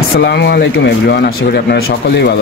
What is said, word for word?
আসসালামু আলাইকুম এভরিওয়ান, আশা করি আপনারা সকলেই ভালো